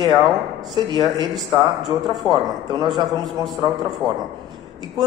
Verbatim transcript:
O ideal seria ele estar de outra forma. Então nós já vamos mostrar outra forma. E quando